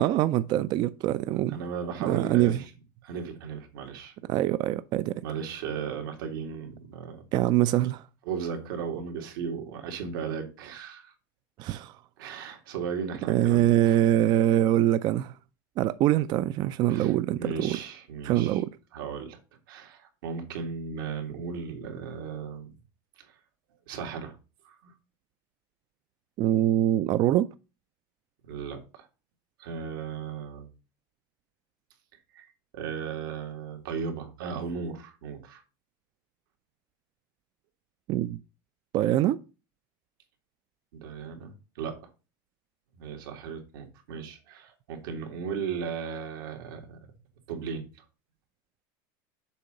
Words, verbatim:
اه اه، ما انت انت جبته يعني عموما. انا ما بحاول آه انمي. انفي انفي انفي معلش. ايوه ايوه، عادي عادي. معلش آه، محتاجين آه، يا عم سهلة. حبوب ذاكرة وأوميجا ثلاثة وعايشين بعلاج. صغيرين احنا على الكلام ده. آه، اقول لك انا. آه، لا قول انت، مش مش انا اللي اقول، انت اللي تقول. مش مش انا اللي مش اقول. هقول لك. ممكن آه، نقول آه، سحرة. مم، أرورا. لا. آه، آه، طيبة آه، أو نور نور. مم، ديانا. ديانا لا. هي ساحرة نور ماشي. ممكن نقول آه، طبلين.